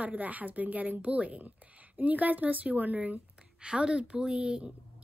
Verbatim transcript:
that has been getting bullying. And you guys must be wondering, how does bullying